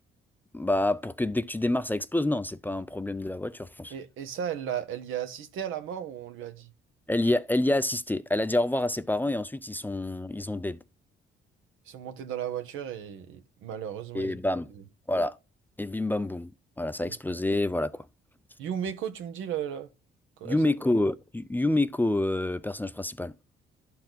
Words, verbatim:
Bah, pour que dès que tu démarres, ça explose, non, c'est pas un problème de la voiture, je pense. Et, et ça, elle, l'a- elle y a assisté à la mort ou on lui a dit? Elle y a, elle y a assisté. Elle a dit au revoir à ses parents et ensuite ils sont, ils ont dead. Ils sont montés dans la voiture et malheureusement, Et ils ont bam, explosé. voilà. Et bim bam boum. Voilà, ça a explosé, voilà quoi. Yumeko, tu me dis, là, là. Quoi, elle s'appelle? Yumeko, Yumeko, euh, personnage principal.